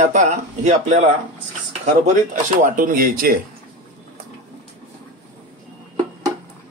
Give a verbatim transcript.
आता ही आपल्याला खरबरीत अशी वाटून घ्यायची आहे.